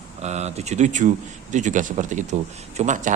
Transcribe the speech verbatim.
tujuh puluh tujuh itu juga seperti itu. Cuma cara